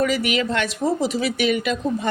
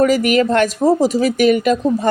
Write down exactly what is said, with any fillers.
করে দিয়ে ভাজবো। প্রথমে তেলটা খুব